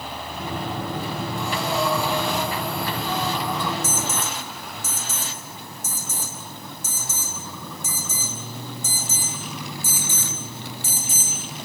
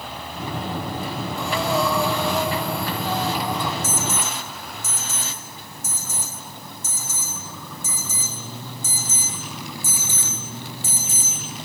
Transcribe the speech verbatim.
(no speech)